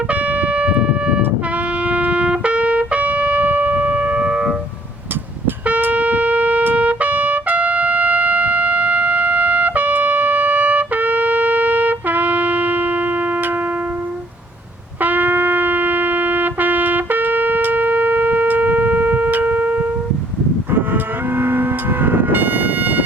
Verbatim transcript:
(no speech)